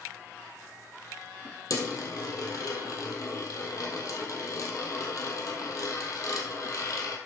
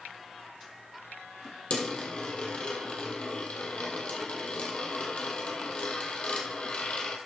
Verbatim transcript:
(no speech)